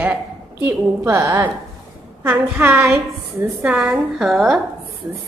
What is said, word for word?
第五本，翻开十三和十四。